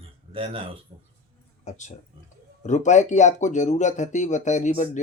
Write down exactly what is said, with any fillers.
लेना है उसको। अच्छा, रुपए की आपको जरूरत थी, तकरीबन